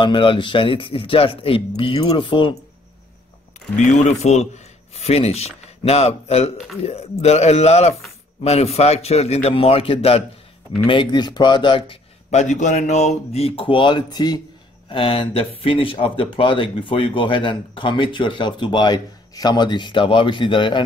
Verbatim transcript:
Almirali Shine. It's, it's just a beautiful, beautiful finish. Now, uh, there are a lot of manufacturers in the market that make this product, but you're gonna know the quality and the finish of the product before you go ahead and commit yourself to buy some of this stuff. Obviously, there are